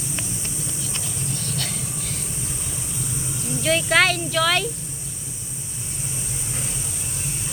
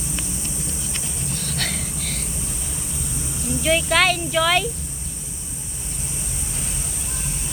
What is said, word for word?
Enjoy ka, enjoy.